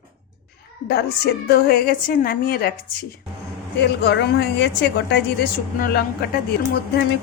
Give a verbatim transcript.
ডাল সেদ্ধ হয়ে গেছে, নামিয়ে রাখছি। তেল গরম হয়ে গেছে, গোটা জিরে শুকনো লঙ্কাটা দিয়ে মধ্যে আমি